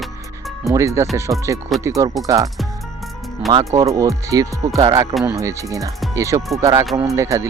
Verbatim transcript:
মরিচ গাছের সবচেয়ে ক্ষতিকর পোকা মাকড় ও থ্রিপস পোকার আক্রমণ হয়েছে কিনা। এসব পোকার আক্রমণ দেখা দিলে